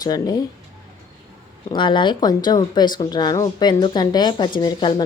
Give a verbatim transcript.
చూడండి అలాగే కొంచెం ఉప్పు వేసుకుంటున్నాను. ఉప్పు ఎందుకంటే పచ్చిమిరపకాయలు